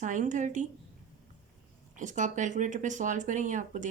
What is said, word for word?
Sine thirty. इसको आप calculator पे सॉल्व करें, ये आपको